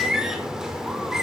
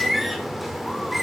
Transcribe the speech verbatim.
(no speech)